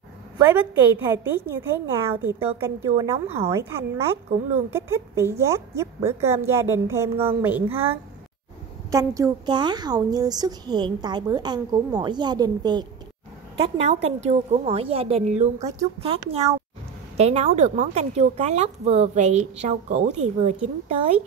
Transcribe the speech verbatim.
Với bất kỳ thời tiết như thế nào thì tô canh chua nóng hổi thanh mát cũng luôn kích thích vị giác, giúp bữa cơm gia đình thêm ngon miệng hơn. Canh chua cá hầu như xuất hiện tại bữa ăn của mỗi gia đình Việt. Cách nấu canh chua của mỗi gia đình luôn có chút khác nhau. Để nấu được món canh chua cá lóc vừa vị, rau củ thì vừa chín tới,